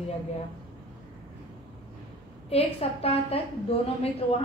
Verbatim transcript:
दिया गया। एक सप्ताह तक दोनों मित्र वहां